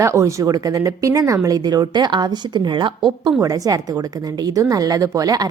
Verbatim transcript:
ഒഴിച്ചു കൊടുക്കുന്നുണ്ട്. പിന്നെ നമ്മൾ ഇതിലോട്ട് ആവശ്യത്തിനുള്ള ഉപ്പും കൂടെ ചേർത്ത് കൊടുക്കുന്നുണ്ട്. ഇതും നല്ലതുപോലെ